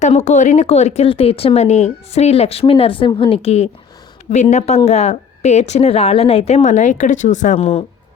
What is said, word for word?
తమ కోరిన కోరికలు తీర్చమని శ్రీ లక్ష్మీ నరసింహునికి విన్నపంగా పేర్చిన రాళ్ళనైతే మనం ఇక్కడ చూసాము.